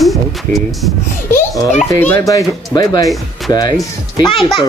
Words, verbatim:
Okay. Oh, say bye-bye. Bye-bye, guys. Thank bye you for